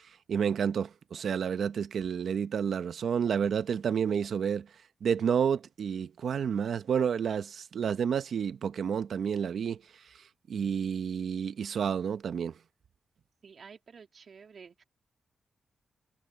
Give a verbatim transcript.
Y me encantó. O sea, la verdad es que le di tal la razón. La verdad, él también me hizo ver Death Note y ¿cuál más? Bueno, las, las demás y Pokémon también la vi y, y Suao, ¿no? También. Sí, ay, pero chévere.